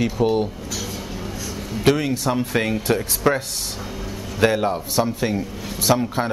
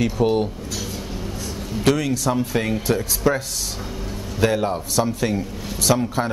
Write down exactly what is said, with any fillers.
people doing something to express their love, something, some kind of